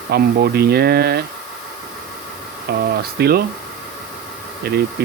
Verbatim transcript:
pump bodinya uh, steel, jadi